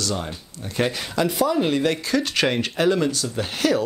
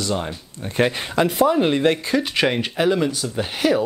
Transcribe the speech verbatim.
design. Okay, and finally they could change elements of the hill